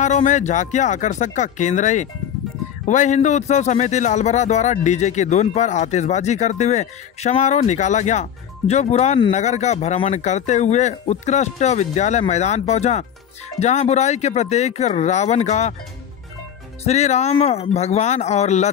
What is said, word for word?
समारोह में झाकिया आकर्षक का केंद्र रही। वह हिंदू उत्सव समिति लालबरा द्वारा डीजे की धुन पर आतिशबाजी करते हुए समारोह निकाला गया, जो पुरान नगर का भ्रमण करते हुए उत्कृष्ट विद्यालय मैदान पहुंचा, जहां बुराई के प्रतीक रावण का श्री राम भगवान और